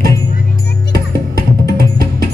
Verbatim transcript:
(no speech)